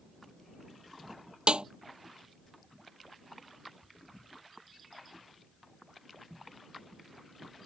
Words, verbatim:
(no speech)